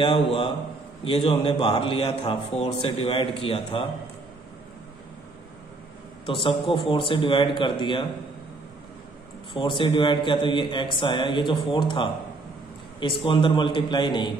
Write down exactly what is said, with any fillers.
क्या हुआ, ये जो हमने बाहर लिया था फोर से डिवाइड किया था, तो सबको फोर से डिवाइड कर दिया, फोर से डिवाइड किया तो ये x आया। ये जो फोर था इसको अंदर मल्टीप्लाई नहीं